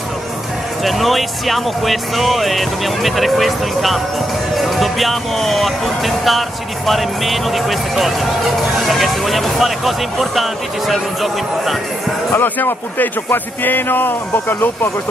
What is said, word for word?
Cioè noi siamo questo e dobbiamo mettere questo in campo, non dobbiamo accontentarci di fare meno di queste cose, perché se vogliamo fare cose importanti ci serve un gioco importante. Allora siamo a punteggio quasi pieno, in bocca al lupo a questo